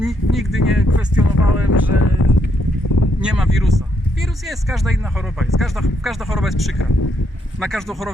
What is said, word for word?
Nigdy nie kwestionowałem, że nie ma wirusa. Wirus jest, każda inna choroba jest. Każda, każda choroba jest przykra. Na każdą chorobę